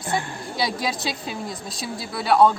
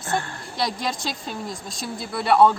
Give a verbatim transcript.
Ya gerçek feminizmi şimdi böyle algı